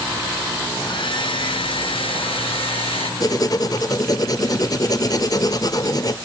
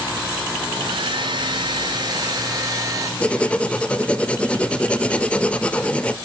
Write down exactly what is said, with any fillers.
(no speech)